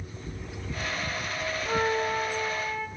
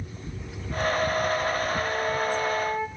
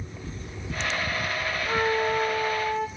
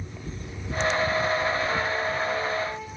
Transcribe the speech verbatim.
(no speech)